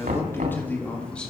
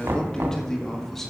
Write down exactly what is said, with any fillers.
I looked into the office